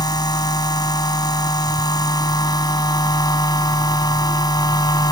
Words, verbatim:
(no speech)